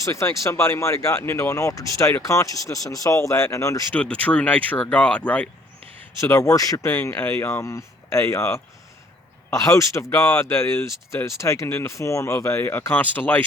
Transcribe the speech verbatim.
I think somebody might have gotten into an altered state of consciousness and saw that and understood the true nature of God, right? So they're worshiping a um, a uh, a host of God that is that is taken in the form of a, a constellation.